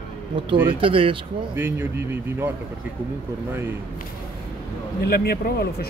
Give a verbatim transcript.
Motore de tedesco. Degno di, di nota perché comunque ormai... Nella mia prova lo facevo.